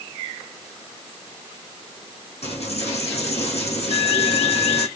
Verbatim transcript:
(no speech)